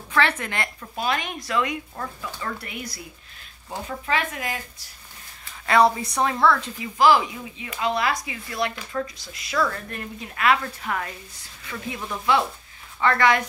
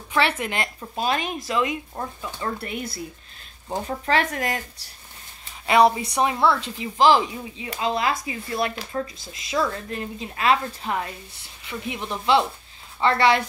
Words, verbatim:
president for Bonnie, Zoe, or or Daisy. Vote for president. And I'll be selling merch. If you vote, you, you I'll ask you if you'd like to purchase a shirt, and then we can advertise for people to vote. Alright guys,